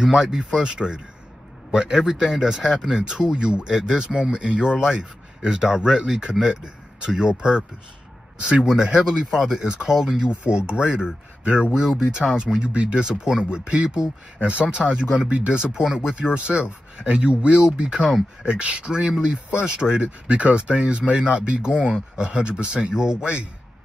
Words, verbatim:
You might be frustrated, but everything that's happening to you at this moment in your life is directly connected to your purpose. See, when the Heavenly Father is calling you for greater, there will be times when you be disappointed with people, and sometimes you're going to be disappointed with yourself, and you will become extremely frustrated because things may not be going one hundred percent your way.